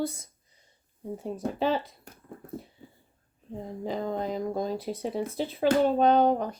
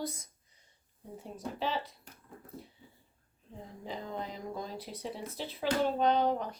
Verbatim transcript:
and things like that. And now I am going to sit and stitch for a little while while